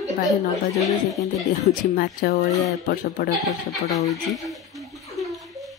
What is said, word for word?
बाड़े नवा जो से केंते देउछि माछ ओळिया एपट सपट एपट सपट होउछि